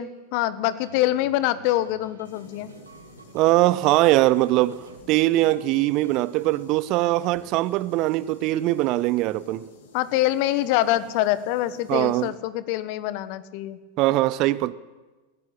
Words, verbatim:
हाँ बाकी तेल में ही बनाते होगे तुम तो सब्जियां? हाँ यार मतलब तेल या घी में ही बनाते, पर डोसा हाँ सांभर बनानी तो तेल में बना लेंगे यार अपन। हाँ तेल में ही ज्यादा अच्छा रहता है वैसे, तेल हाँ सरसों के तेल में ही बनाना चाहिए। हाँ हाँ सही पक